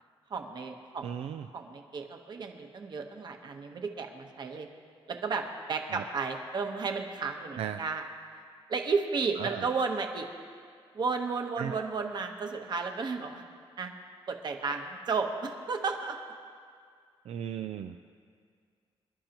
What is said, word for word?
ของใน ขออง ืม ของในเก๊ะเราก็ยังมีตั้งเยอะตั้งหลายอันยังไม่ได้แกะมาใช้เลย แล้วก็แบบแบ็กกลับไป เพิ่มให้มันค้างอยู่ในอตะกา ร้า แล้วอีฟีดมันก็อา วนมาอีก วน ๆ ๆ ๆ ๆ มาจนสุดท้ายเราก็เลยบอกว่า "อะ กดจ่ายตังค์ จบ" อืม